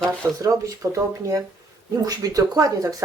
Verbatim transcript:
warto zrobić podobnie. Nie musi być dokładnie tak samo.